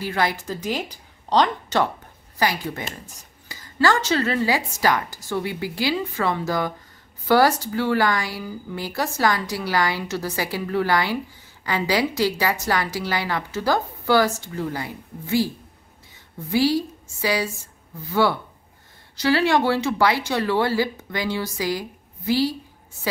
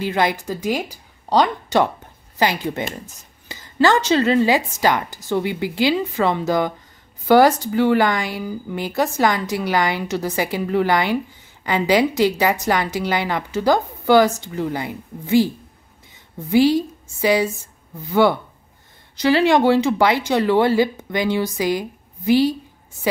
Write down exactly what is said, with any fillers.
We write the date on top. Thank you, parents. Now children, let's start. So we begin from the first blue line, make a slanting line to the second blue line, and then take that slanting line up to the first blue line, V. V says V. Children, you're going to bite your lower lip when you say V